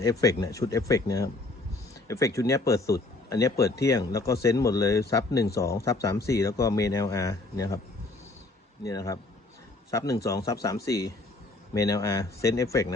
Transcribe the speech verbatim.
เอฟเฟกต์เนี่ยชุดเอฟเฟกต์เนี่ยครับเอฟเฟกต์ชุดนี้เปิดสุดอันนี้เปิดเที่ยงแล้วก็เซนส์หมดเลยซับหนึ่งสองซับสามสี่แล้วก็เมน แอล อาร์ เนี่ยครับนี่นะครับซับหนึ่งสองซับสามสี่เมน แอล อาร์ เซนส์เอฟเฟกต์